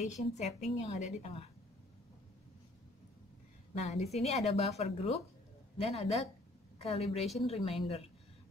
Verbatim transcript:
setting yang ada di tengah. Nah, di sini ada buffer group dan ada calibration reminder.